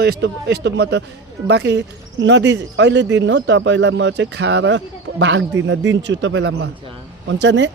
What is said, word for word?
यस्तो यस्तो म त बाँकी नदी अहिले दिनु तपाईँलाई म चाहिँ खाएर भाग दिन दिन्छु तपाईँलाई म हुन्छ नि।